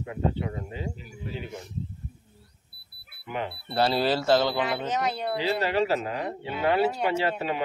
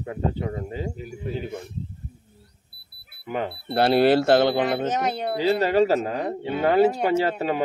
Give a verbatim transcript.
పెద్ద చూడండి ఇదిగోండి అమ్మా దాని వేలు తగలకుండా వేలు తగలదన్నా ఇన్నాళ్ళ నుంచి పని చేస్తున్నా